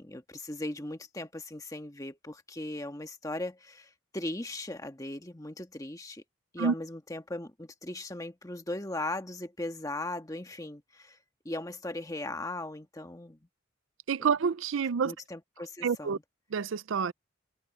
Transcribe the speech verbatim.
Eu precisei de muito tempo, assim, sem ver, porque é uma história triste a dele, muito triste, e ao Hum. mesmo tempo é muito triste também para os dois lados e pesado, enfim. E é uma história real, então E eu como que fico você muito tempo processando. dessa história?